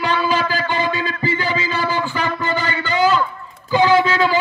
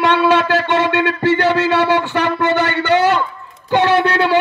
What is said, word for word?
বাংলাতে কোনদিন বিজেপি নামক সাম্প্রদায়িক দল কোনদিন